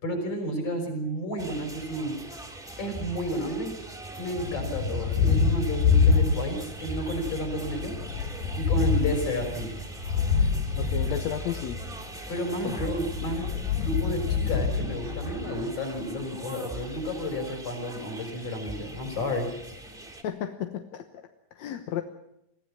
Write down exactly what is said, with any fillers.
pero tienen música así muy buena, es muy buena, a mí me, me encanta todo. Tienen unos amigos de Twice, que no conecté tanto con ellos, y con Le Sserafim. Ok, Le Sserafim sí. Pero más, más grupo de chicas que me gustan, a mí me gustan los grupos de hombres. Nunca podría ser fan de un hombre, sinceramente. I'm sorry.